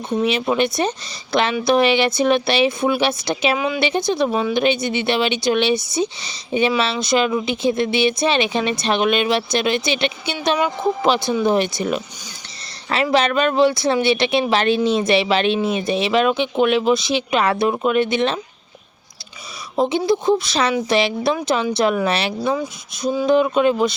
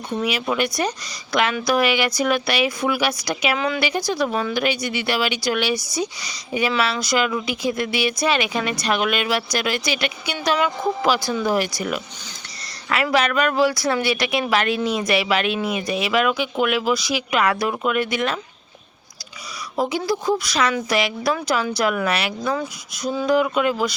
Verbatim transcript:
ঘুমিয়ে পড়েছে, ক্লান্ত হয়ে গেছিলো। তাই ফুল গাছটা কেমন দেখেছো তো বন্ধুরা। এই যে দিদাবাড়ি চলে এসেছি, এই যে মাংস আর রুটি খেতে দিয়েছে, আর এখানে ছাগলের বাচ্চা রয়েছে। এটাকে কিন্তু আমার খুব পছন্দ হয়েছিল, আমি বারবার বলছিলাম যে এটাকে বাড়ি নিয়ে যাই বাড়ি নিয়ে যাই। এবার ওকে কোলে বসিয়ে একটু আদর করে দিলাম। ও কিন্তু খুব শান্ত, একদম চঞ্চল না, একদম সুন্দর করে বসে